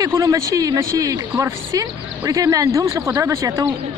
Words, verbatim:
يكونوا ماشي ماشي كبار في السن ولكن ما عندهمش القدره باش يعطيو